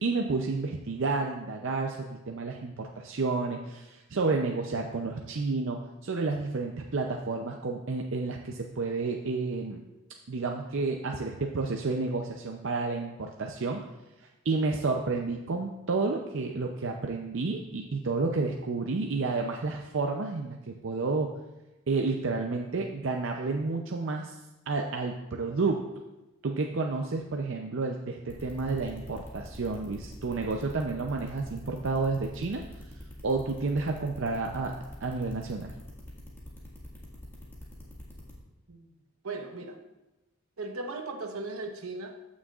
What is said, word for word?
Y me puse a investigar, indagar sobre el tema de las importaciones, sobre negociar con los chinos, sobre las diferentes plataformas con, en, en, las que se puede, eh, digamos que, hacer este proceso de negociación para la importación. Y me sorprendí con todo lo que, lo que aprendí y, y todo lo que descubrí, y además las formas en las que puedo eh, literalmente ganarle mucho más al, al producto. Tú que conoces, por ejemplo, de este tema de la importación, Luis, ¿tu negocio también lo manejas importado desde China o tú tiendes a comprar a, a, a nivel nacional? Bueno, mira, el tema de importaciones de China